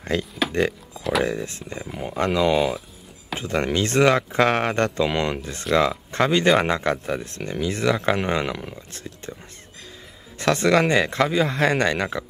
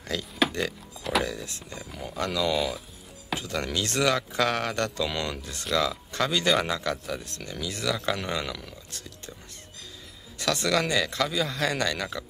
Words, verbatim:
はい。で、これですね。もう、あの、ちょっとね、水垢だと思うんですが、カビではなかったですね。水垢のようなものがついてます。さすがね、カビは生えない、なんか